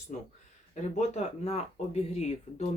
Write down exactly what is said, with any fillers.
сну. Робота на обігрів до